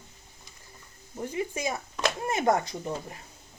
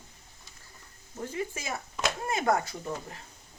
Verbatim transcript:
Бо звідси я не бачу добре.